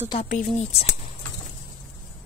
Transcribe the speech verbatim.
tu tá piwnica.